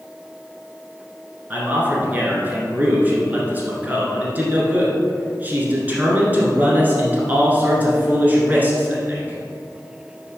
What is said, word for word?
I'm offered to get her kangaroo if she'll let this one go, but it did no good. She's determined to run us into all sorts of foolish risks, I think.